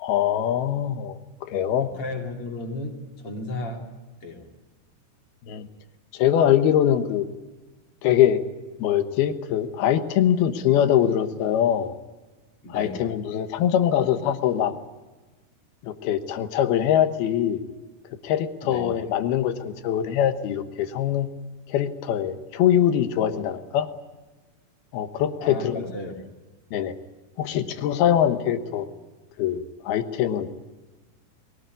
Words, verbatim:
아 그래요? 국가의 번호로는 전사돼요. 음. 제가 알기로는 그 되게 뭐였지? 그 아이템도 중요하다고 들었어요. 아이템을 네. 무슨 상점 가서 사서 막 이렇게 장착을 해야지 그 캐릭터에 네. 맞는 걸 장착을 해야지 이렇게 성능 캐릭터의 효율이 좋아진다 할까? 어, 그렇게 아, 맞아요. 들었는데, 네네. 혹시 주로 사용하는 캐릭터 그 아이템은